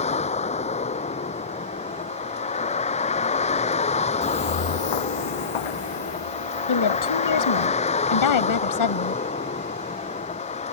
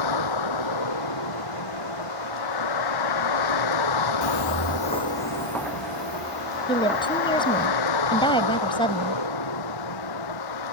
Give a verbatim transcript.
He lived two years more, and died rather suddenly.